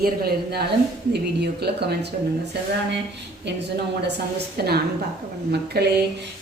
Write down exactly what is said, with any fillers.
ஐயர்கள் இருந்தாலும் இந்த வீடியோக்குள்ளே கமெண்ட்ஸ் பண்ணுங்கள். சரிதானே? என்று சொன்னால் உங்களோட சந்தோஷத்தை நானும் பார்க்க வேணும். மக்களே,